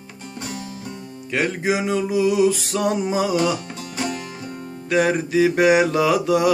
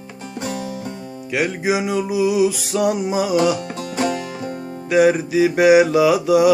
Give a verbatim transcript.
Gel gönül usanma, derdi belada.